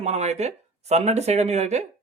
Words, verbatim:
మనం అయితే సన్నటి సెగ మీద అయితే